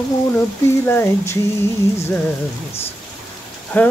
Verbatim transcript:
I wanna be like Jesus.